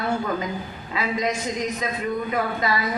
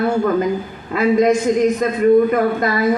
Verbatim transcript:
woman, and blessed is the fruit of thy